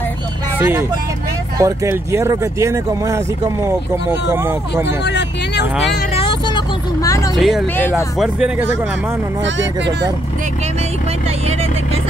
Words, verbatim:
Sí, porque el hierro que tiene como es así como como como como, como lo tiene usted agarrado solo con sus manos. Sí, el, el, la fuerza tiene que ser con la mano, no se tiene que soltar. ¿De qué me di cuenta ayer? Es de que esa